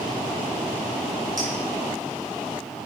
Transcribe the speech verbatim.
(no speech)